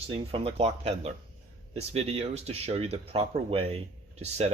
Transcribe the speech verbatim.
From the Clock Peddler. This video is to show you the proper way to set